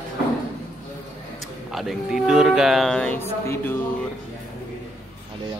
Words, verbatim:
Ada yang tidur guys, tidur. Ada yang